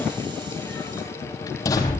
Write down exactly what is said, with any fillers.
(no speech)